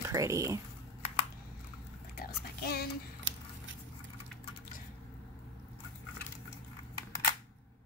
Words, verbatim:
pretty. Put those back in.